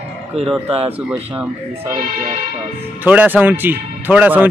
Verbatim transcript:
कोई रोता है सुबह शाम साहिल के आसपास। थोड़ा सा ऊंची, थोड़ा सा